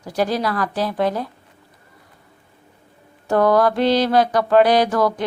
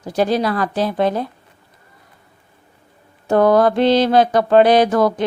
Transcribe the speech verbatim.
तो चलिए नहाते हैं पहले। तो अभी मैं कपड़े धो के